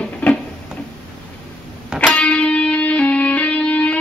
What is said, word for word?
(no speech)